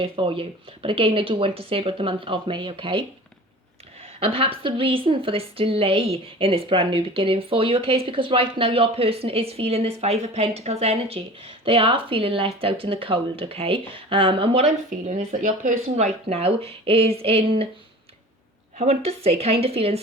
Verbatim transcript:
for you. But again, I do want to say about the month of May, okay? And perhaps the reason for this delay in this brand new beginning for you, okay, is because right now your person is feeling this Five of Pentacles energy. They are feeling left out in the cold, okay? Um, and what I'm feeling is that your person right now is in, I want to say, kind of feeling